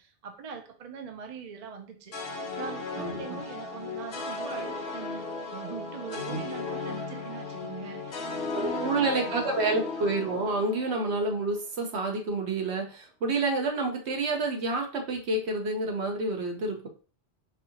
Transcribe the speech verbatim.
அப்பன்னா அதுக்கப்புறம் தான் இந்த மாரி இதெல்லாம் வந்துச்சு. நான் அந்த டைம்ல எனக்கு வந்து நான் ரொம்ப அழுத்தம் விட்டு நெனச்சிருக்கேன்னு வச்சுக்கோங்களேன். சூழ்நிலைக்காக வேலைக்கு போயிருவோம். அங்கேயும் நம்மனால முழுசா சாதிக்க முடியல. முடியலங்கிறத நமக்கு தெரியாத அது யார்ட்ட போய் கேட்கறதுங்கிற மாதிரி ஒரு இது இருக்கும்.